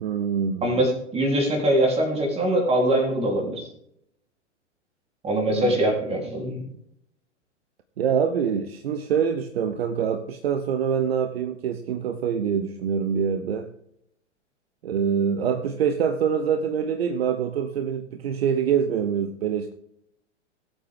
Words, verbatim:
Hmm. Ama yüz yaşına kadar yaşlanmayacaksın ama Alzheimer'da da olabilirsin. Ona mesela şey yapmıyor. Ya abi şimdi şöyle düşünüyorum kanka, altmıştan sonra ben ne yapayım, keskin kafayı diye düşünüyorum bir yerde. Ee, altmış beşten sonra zaten öyle değil mi abi, otobüse binip bütün şehri gezmiyor muyuz beleş